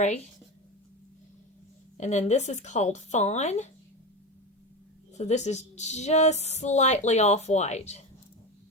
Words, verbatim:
And then this is called Fawn. So this is just slightly off-white.